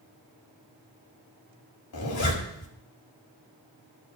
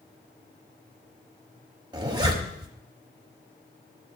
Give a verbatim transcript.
(no speech)